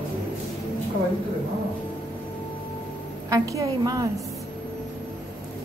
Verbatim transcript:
Aqui hay más.